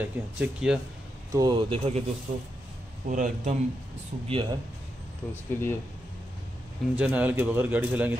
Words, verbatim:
Check किया तो देखा कि दोस्तों पूरा एकदम सूख गया है। तो इसके लिए इंजन ऑयल के बगैर गाड़ी चलाएंगे